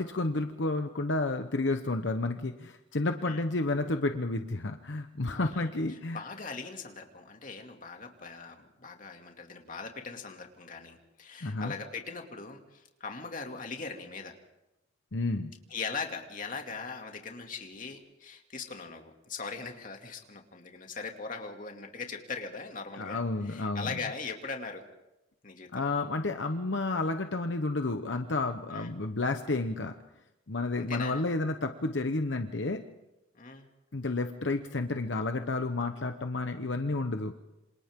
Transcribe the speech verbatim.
పట్టించుకొని దులుపుకోకుండా తిరిగేస్తూ ఉంటాం. అది మనకి చిన్నప్పటి నుంచి వెన్నతో పెట్టిన విద్య. మనకి అంటే బాగా అలిగిన సందర్భం. అంటే నువ్వు బాగా ప బాగా ఏమంటారు దీన్ని బాధ పెట్టిన సందర్భం గాని, ఆహా! అలాగా పెట్టినప్పుడు అమ్మగారు అలిగారు నీ మీద. హ్మ్. ఎలాగా? ఎలాగా ఆమె దగ్గర నుంచి తీసుకున్నావు నువ్వు? సారీ అనేది ఎలా తీసుకున్నావు ఆమె దగ్గర నుంచి? సరే పోరా బాబు అన్నట్టుగా చెప్తారు గదా! నార్మల్‌గా. అవును. అవును. అలాగా ఎప్పుడన్నారు నీ జీవితంలో? ఆహ్, అంటే అమ్మ అలగటం అనేది ఉండదు. అంతా ఆహ్, హ్మ్. బ్లాస్టే ఇంకా. మనది మన అంతేనా? వల్ల ఏదైనా తప్పు జరిగిందంటే, హ్మ్. ఇంక లెఫ్ట్, రైట్, సెంటర్ ఇంక అలగటాలు, మాట్లాడటం అనే ఇవన్నీ ఉండదు.